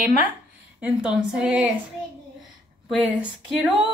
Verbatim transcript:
tema. Entonces, pues quiero